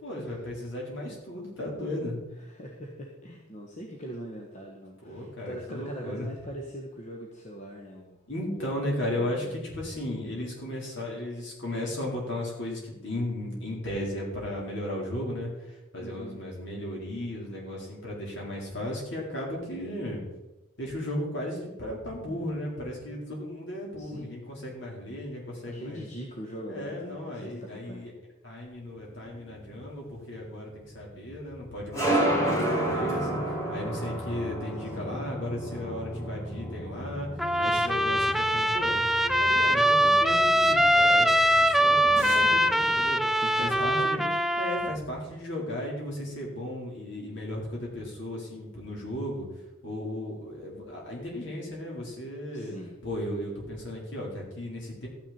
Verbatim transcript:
Pô, você vai precisar de mais tudo, tá doido? Não sei o que, que eles vão inventar, mano. Pô, cara, tá ficando cada vez mais parecido com o jogo de celular, né? Então, né, cara, eu acho que, tipo assim, eles começaram, eles começam a botar umas coisas que, em, em tese, é pra melhorar o jogo, né? Fazer umas, umas melhorias, um negocinho pra deixar mais fácil, que acaba que deixa o jogo quase pra, pra burro, né? Parece que todo mundo é burro, Sim. ninguém consegue mais ler, ninguém consegue mais... ridículo o jogo. É, não, aí, aí é time, no, é time na jungle, porque agora tem que saber, né? Não pode mais. Aí não sei o que, tem dica lá, agora se é a hora de invadir, tem lá. Aí se jogar e de você ser bom e, e melhor do que outra pessoa assim, no jogo, ou a inteligência, né? Você, Sim. pô, eu, eu tô pensando aqui, ó, que aqui nesse tempo